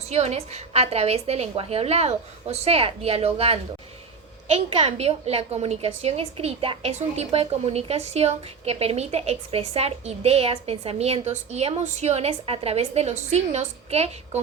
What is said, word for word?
emociones a través del lenguaje hablado, o sea, dialogando. En cambio, la comunicación escrita es un tipo de comunicación que permite expresar ideas, pensamientos y emociones a través de los signos que